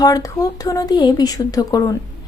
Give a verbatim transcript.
ঘর ধূপ ধুনো দিয়ে বিশুদ্ধ করুন।